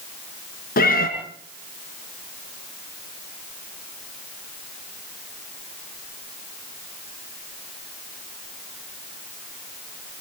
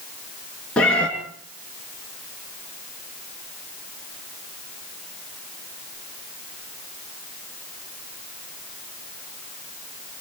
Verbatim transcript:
(no speech)